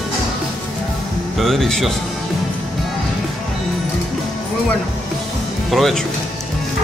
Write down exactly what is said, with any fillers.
Está delicioso. Muy bueno. Provecho.